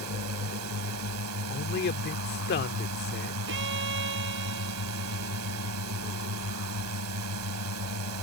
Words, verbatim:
Only a bit stunned, it said.